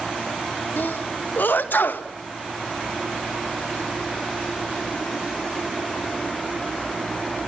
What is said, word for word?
(no speech)